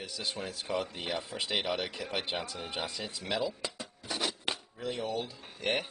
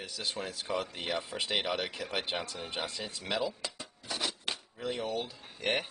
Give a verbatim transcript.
Is this one? It's called the uh, First Aid Auto Kit by Johnson and Johnson. It's metal, really old, yeah.